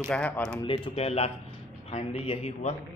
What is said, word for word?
चुका है और हम ले चुके हैं लास्ट फाइनली यही हुआ।